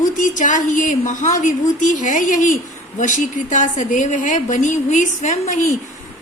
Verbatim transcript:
विभूति चाहिए, महाविभूति है यही, वशीकृता सदैव है बनी हुई स्वयं मही।